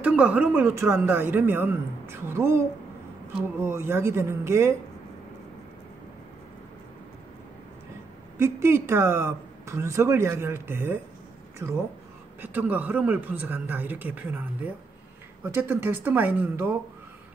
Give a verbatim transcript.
패턴과 흐름을 노출한다 이러면 주로 어, 이야기되는 게 빅데이터 분석을 이야기할 때 주로 패턴과 흐름을 분석한다 이렇게 표현하는데요. 어쨌든 텍스트 마이닝도